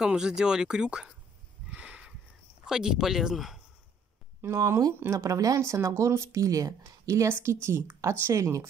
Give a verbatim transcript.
Потом уже сделали крюк. Ходить полезно. Ну а мы направляемся на гору Спилия или Аскити, отшельник,